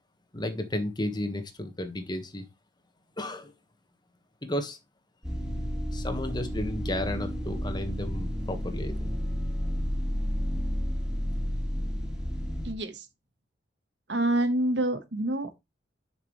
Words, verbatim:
like the ten kilograms next to the thirty kilograms, because someone just didn't care enough to align them properly, I think. Yes. And uh, you know